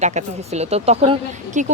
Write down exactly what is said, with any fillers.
ডাকাতি হয়েছিল, তো তখন কি